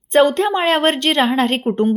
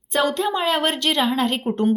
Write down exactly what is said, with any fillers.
चौथ्या माळ्यावर जी राहणारी कुटुंब